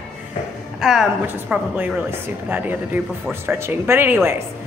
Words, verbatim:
um, which was probably a really stupid idea to do before stretching. But anyways,